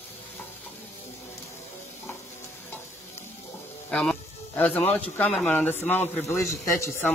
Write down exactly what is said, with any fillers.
Evo, evo zamolit ću kamermana da se malo približi teći samo